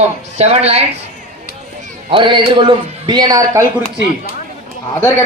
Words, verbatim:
Seven lines அவர்களை எதிர்கொள்ளும் PNR Kalkurichi. அதற்கு